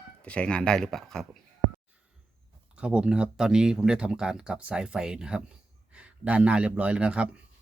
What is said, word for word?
จะใช้งานได้หรือเปล่าครับผมครับผมนะครับตอนนี้ผมได้ทำการกลับสายไฟนะครับด้านหน้าเรียบร้อยแล้วนะครับ